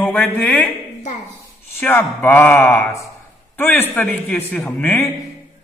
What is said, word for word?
हो गए थे दस। शाबाश। तो इस तरीके से हमने